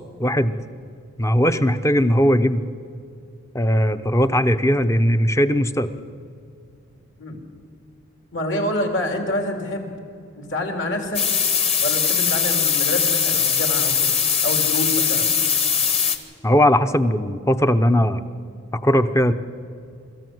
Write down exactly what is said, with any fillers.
واحد ما هواش محتاج ان هو يجيب آه، درجات عاليه فيها، لان مش هي دي المستقبل. مم. ما انا جاي بقول لك بقى، انت مثلا تحب تتعلم مع نفسك، ولا تحب تتعلم من المدرسه مثلا او الجامعه او كده، او الدروس مثلا؟ هو على حسب الفتره اللي انا اقرر فيها